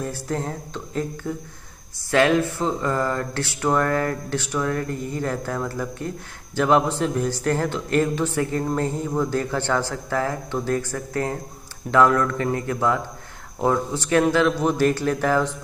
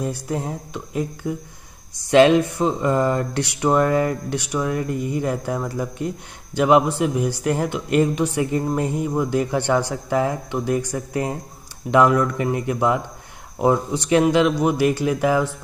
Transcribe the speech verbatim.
भेजते हैं तो एक सेल्फ डिस्टोरेड डिस्टोरेड यही रहता है, मतलब कि जब आप उसे भेजते हैं तो एक दो सेकंड में ही वो देखा जा सकता है, तो देख सकते हैं डाउनलोड करने के बाद, और उसके अंदर वो देख लेता है उस